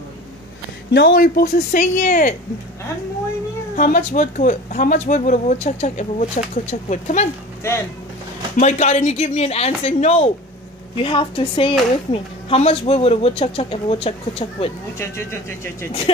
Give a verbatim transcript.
No, you're supposed to say it. I have no idea. How much wood could? How much wood would a woodchuck chuck if a woodchuck could chuck wood? Come on. Ten. My God, and you give me an answer? No. You have to say it with me. How much wood would a woodchuck chuck if a woodchuck could chuck wood?